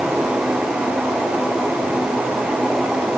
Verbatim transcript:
(no speech)